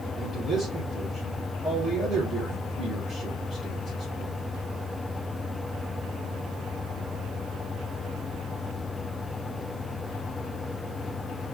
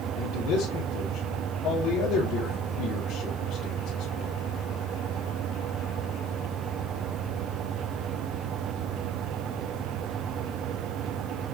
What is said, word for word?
And to this conclusion, all the other Beer circumstances point.